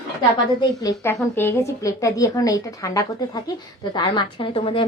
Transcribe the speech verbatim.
তো আপাতত এই প্লেটটা এখন পেয়ে গেছি, প্লেটটা দিয়ে এখন এইটা ঠান্ডা করতে থাকি। তো তার মাঝখানে তোমাদের